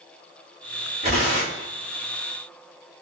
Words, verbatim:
(no speech)